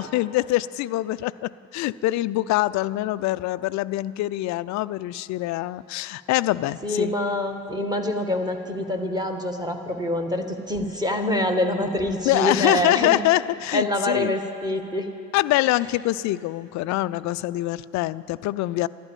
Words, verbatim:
il detersivo per, per il bucato, almeno per, per la biancheria, no? Per riuscire a... Eh vabbè, Sì, sì. ma immagino che un'attività di viaggio sarà proprio andare tutti insieme alle lavatrici e, e lavare i Sì. vestiti. È bello anche così comunque, no? È una cosa divertente, è proprio un viaggio